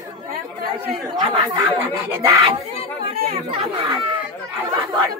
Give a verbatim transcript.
Apa salah dengan